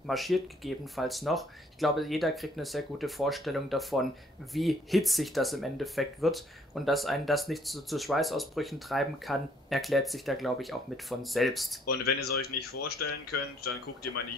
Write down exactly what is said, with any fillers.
marschiert gegebenenfalls noch. Ich glaube, jeder kriegt eine sehr gute Vorstellung davon, wie hitzig das im Endeffekt wird, und dass einen das nicht zu, zu Schweißausbrüchen treiben kann, erklärt sich da, glaube ich, auch mit von selbst. Und wenn ihr es euch nicht vorstellen könnt, dann guckt ihr meine